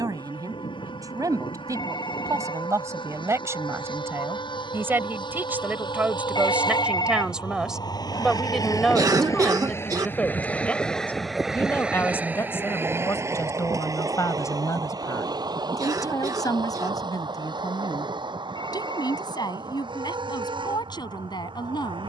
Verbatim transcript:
fury in him. He trembled to think what possible loss of the election might entail. He said he'd teach the little toads to go snatching towns from us, but we didn't know at the time that he was referring to the death. You know, Alison, that ceremony wasn't just all on your father's and mother's part. It entailed some responsibility upon you. Do you mean to say you've left those poor children there alone